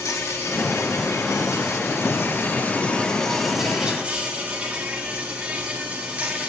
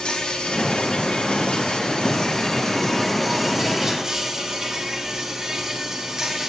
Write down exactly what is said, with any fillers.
(no speech)